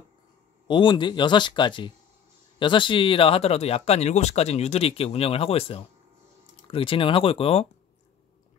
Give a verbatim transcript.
오후 여섯 시까지, 여섯 시라 하더라도 약간 일곱 시까지는 유도리 있게 운영을 하고 있어요. 그렇게 진행을 하고 있고요.